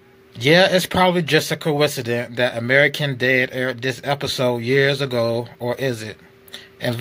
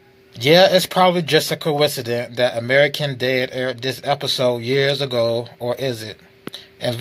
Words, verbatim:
Yeah, it's probably just a coincidence that American Dad aired this episode years ago, or is it?